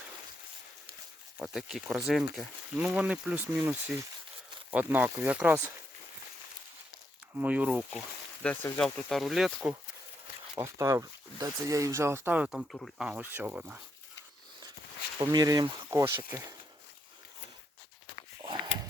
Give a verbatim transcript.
Отакі корзинки. Ну вони плюс-мінус і однакові. Якраз мою руку. Десь я взяв тут рулетку. Оставив. Де це я її вже оставив, там ту рулетку. А, ось що вона. Поміряємо кошики.